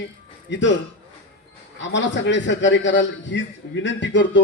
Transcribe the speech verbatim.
इथं आम्हाला सगळे सहकार्य कराल हीच विनंती करतो।